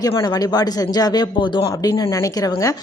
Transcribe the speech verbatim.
முக்கியமான வழிபாடு செஞ்சாவே போதும் அப்படின்னு நினைக்கிறவங்க